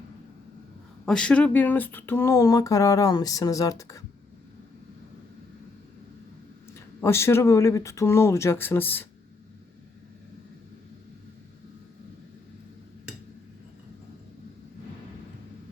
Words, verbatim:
Aşırı biriniz tutumlu olma kararı almışsınız artık. Aşırı böyle bir tutumlu olacaksınız.